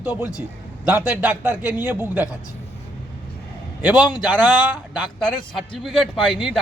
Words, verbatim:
তো বলছি দাঁতের ডাক্তারকে নিয়ে বুক দেখাচ্ছি এবং যারা ডাক্তারের সার্টিফিকেট পায়নি